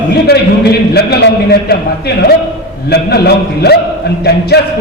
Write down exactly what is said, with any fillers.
मुलीकडे घेऊन गेली, लग्न लावून देण्याच्या मातेनं लग्न लावून दिलं आणि त्यांच्याच